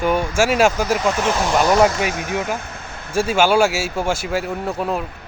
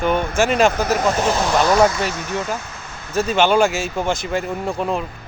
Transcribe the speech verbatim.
তো জানি না আপনাদের কতটুকু ভালো লাগবে এই ভিডিওটা। যদি ভালো লাগে এই প্রবাসী ভাইয়ের অন্য কোনো